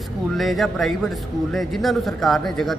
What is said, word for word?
school ਨੇ ਜਾਂ private school ਨੇ ਜਿਨ੍ਹਾਂ ਨੂੰ ਸਰਕਾਰ ਨੇ ਜਗ੍ਹਾ